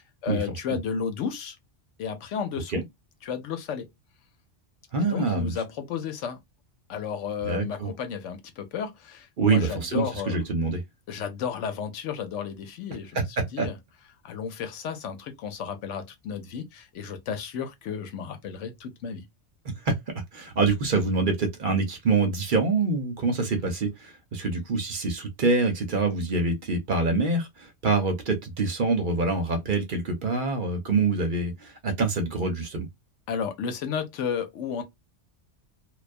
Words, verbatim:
Heu, tu as de l'eau douce et après en dessous, OK. tu as de l'eau salée et donc il Ah! nous a proposé ça. Alors, heu, ma D'accord. compagne avait un petit peu peur. Oui, Moi bah, forcément, c'est ce j'adore, que heu, j'allais te demander. j'adore l'aventure, j'adore les défis et je me suis dit, heu: «Allons faire ça, c'est un truc qu'on s'en rappellera toute notre vie» et je t'assure que je m'en rappellerai toute ma vie. Alors du coup, ça vous demandait peut-être un équipement différent ou comment ça s'est passé? Parce que du coup, si c'est sous terre et cetera, vous y avez été par la mer, par, heu, peut-être descendre, voilà, en rappel quelque part, heu, comment vous avez atteint cette grotte justement? Alors le cénote, heu, où on